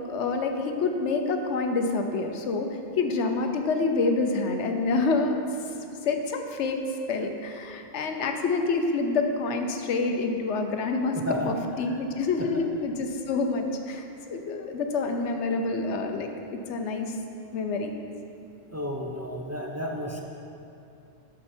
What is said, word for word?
uh, like he could make a coin disappear. So he dramatically waved his hand and uh, s- said some fake spell and accidentally flipped the coin straight into our grandma's cup of tea, which is which is so much. So, uh, that's a unmemorable. Uh, like it's a nice memory. Oh no, that that must